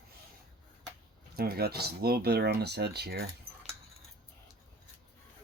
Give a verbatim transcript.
Then we've got just a little bit around this edge here.